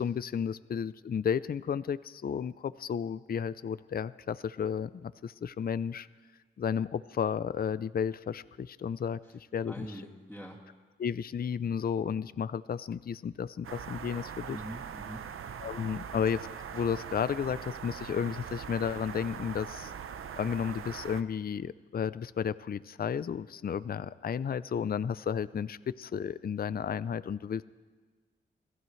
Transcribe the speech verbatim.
so 'n bisschen das Bild im Dating-Kontext so im Kopf, so wie halt so der klassische narzisstische Mensch seinem Opfer, äh, die Welt verspricht und sagt: „Ich werde dich Ei, ja. ewig lieben so und ich mache das und dies und das und das und jenes für dich.“ Mhm, mhm. Ähm, aber jetzt, wo du das grade gesagt hast, musste ich irgendwie tatsächlich mehr daran denken, dass angenommen, du bist irgendwie äh, du bist bei der Polizei so, bist in irgend 'ner Einheit so und dann hast du halt 'nen Spitzel in deiner Einheit und du willst